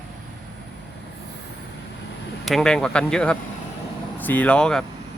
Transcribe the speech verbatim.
แข็งแรงกว่ากันเยอะครับสี่ล้อครับ